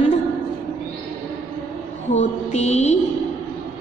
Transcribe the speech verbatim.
होती